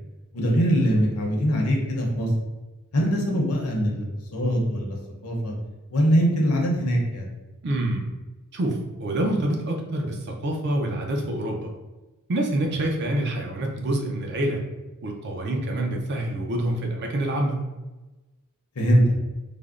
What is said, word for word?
وده غير اللي متعودين عليه كده في مصر، هل ده سببه بقى إن الاقتصاد والّا الثقافة والّا يمكن العادات هناك يعني؟ إمم. شوف، هو ده مرتبط أكتر بالثقافة والعادات في أوروبا. الناس هناك شايفة يعني الحيوانات جزء من العيلة، والقوانين كمان بتسهّل وجودهم في الأماكن العامة. فهمتك.